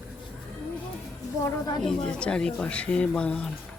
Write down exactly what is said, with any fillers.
এই যে চারিপাশে বাগান।